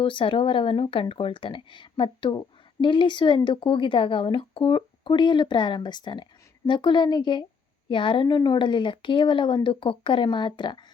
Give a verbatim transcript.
ಸರೋವರವನ್ನು ಕಂಡುಕೊಳ್ತಾನೆ ಮತ್ತು ನಿಲ್ಲಿಸು ಎಂದು ಕೂಗಿದಾಗ ಅವನು ಕುಡಿಯಲು ಪ್ರಾರಂಭಿಸ್ತಾನೆ. ನಕುಲನಿಗೆ ಯಾರನ್ನೂ ನೋಡಲಿಲ್ಲ, ಕೇವಲ ಒಂದು ಕೊಕ್ಕರೆ ಮಾತ್ರ.